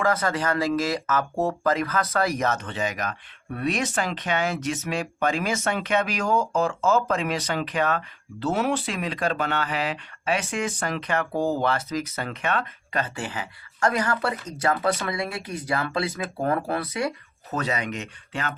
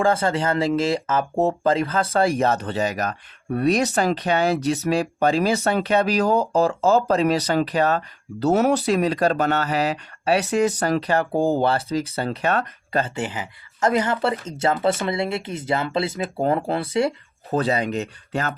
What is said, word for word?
थोड़ा सा ध्यान देंगे आपको परिभाषा याद हो जाएगा। वे संख्याएं जिसमें परिमेय संख्या भी हो और अपरिमेय संख्या दोनों से मिलकर बना है, ऐसे संख्या को वास्तविक संख्या कहते हैं। अब यहाँ पर एग्जाम्पल समझ लेंगे कि एग्जाम्पल इसमें कौन कौन से हो जाएंगे। तो यहाँ